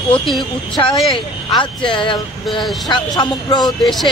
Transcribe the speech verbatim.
অতি উৎসাহে আজ সমগ্র দেশে